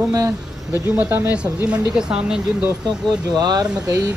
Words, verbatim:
तो मैं गज्जू मता में सब्ज़ी मंडी के सामने जिन दोस्तों को ज्वार, मकई,